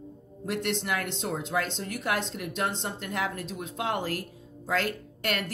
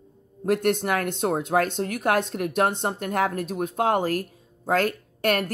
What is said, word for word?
with this Nine of Swords, right? So you guys could have done something having to do with folly, right? And